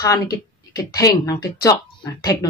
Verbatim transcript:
khăn cái cái thèn năng cái chọc thèn